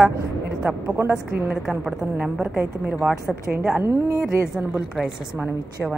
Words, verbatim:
మీరు తప్పకుండా స్క్రీన్ మీద కనపడుతున్న నెంబర్కి అయితే మీరు వాట్సాప్ చేయండి. అన్నీ రీజనబుల్ ప్రైసెస్ మనం ఇచ్చేవన్నీ.